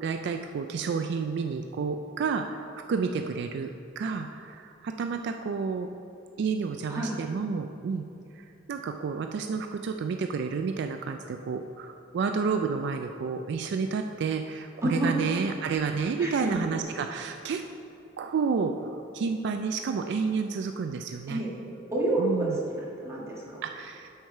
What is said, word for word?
だいたいこう化粧品見に行こうか、服見てくれるか、はたまたこう家にお邪魔しても、うん、なんかこう私の服ちょっと見てくれるみたいな感じでこうワードローブの前にこう一緒に立ってこれがねあれがねみたいな話が結構頻繁にしかも延々続くんですよね。ええ、お洋服が好きなんて何ですか？